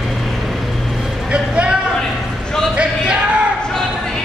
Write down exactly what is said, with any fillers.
Head down! Head down!